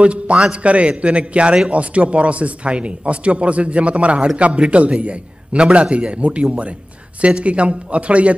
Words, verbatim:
રોજ પાંચ કરે તો એને ક્યારેય ઓસ્ટિયોપોરોસિસ થાય નહીં. ઓસ્ટિયોપોરોસિસ જેમાં તમારા હાડકા બ્રિટલ થઈ જાય, નબળા થઈ જાય મોટી ઉંમરે, સેજ કંઈક આમ અથડાઈ જાય